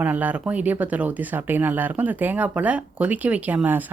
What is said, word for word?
நல்லாயிருக்கும். இடியப்பத்தில் ஊற்றி சாப்பிட்டீங்கன்னா நல்லாயிருக்கும். இந்த தேங்காய் பாலை கொதிக்க வைக்காமல்